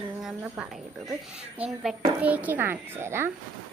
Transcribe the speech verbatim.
എന്ന് പറയുന്നത് ഞാൻ വെട്ടത്തേക്ക് കാണിച്ചു തരാം.